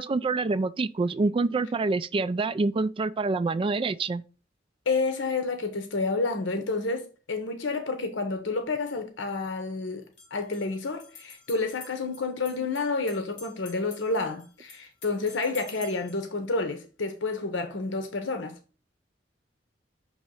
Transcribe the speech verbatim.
controles remoticos, un control para la izquierda y un control para la mano derecha. Esa es la que te estoy hablando. Entonces es muy chévere porque cuando tú lo pegas al, al, al televisor, tú le sacas un control de un lado y el otro control del otro lado. Entonces ahí ya quedarían dos controles. Entonces puedes jugar con dos personas.